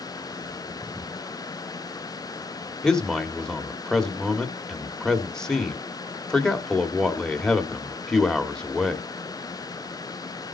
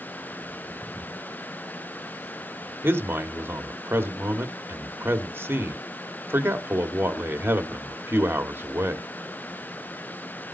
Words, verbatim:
His mind was on the present moment and the present scene, forgetful of what lay ahead of him a few hours away.